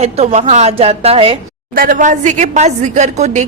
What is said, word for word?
तो वहां आ जाता है। दरवाजे के पास जिगर को देख